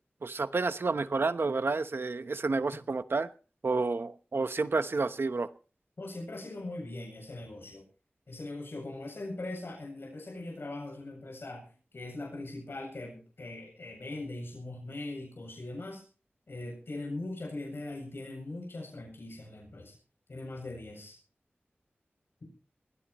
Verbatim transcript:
Pues apenas iba mejorando, ¿verdad? Ese, ese negocio como tal. O, o siempre ha sido así, bro. No, siempre ha sido muy bien ese negocio. Ese negocio, como esa empresa, en la empresa que yo trabajo es una empresa que es la principal que, que eh, vende insumos médicos y demás, eh, tiene mucha clientela y tiene muchas franquicias la empresa. Tiene más de diez.